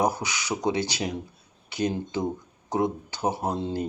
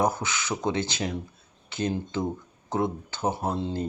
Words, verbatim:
রহস্য করেছেন, কিন্তু ক্রুদ্ধ হননি।